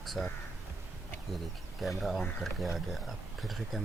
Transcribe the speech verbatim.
साथ ये देखिए कैमरा ऑन करके आ गया। अब फिर से कैमरा